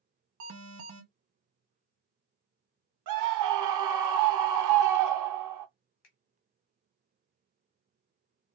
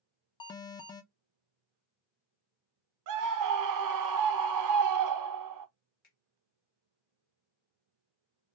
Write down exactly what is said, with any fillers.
(no speech)